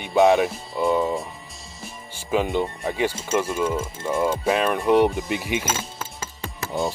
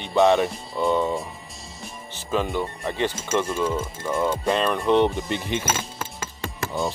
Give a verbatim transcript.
body, uh, spindle, I guess because of the, the uh, Baron hub, the big hickey. Uh,